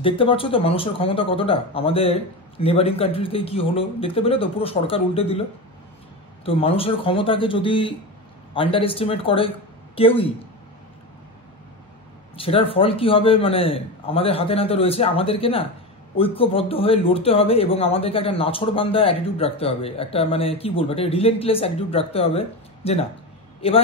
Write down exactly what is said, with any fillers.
দেখতে পাচ্ছ তো মানুষের ক্ষমতা কতটা। আমাদের নেবারিং কান্ট্রিতে কি হলো দেখতে পেলে তো, পুরো সরকার উল্টে দিল। তো মানুষের ক্ষমতাকে যদি আন্ডার এস্টিমেট করে কেউই, সেটার ফল কি হবে মানে আমাদের হাতে নাতে রয়েছে। আমাদেরকে না ঐক্যবদ্ধ হয়ে লড়তে হবে এবং আমাদেরকে একটা নাছোড়বান্দা অ্যাটিটিউড রাখতে হবে, একটা মানে কি বলবো, একটা রিলেন্টলেস অ্যাটিটিউড রাখতে হবে যে না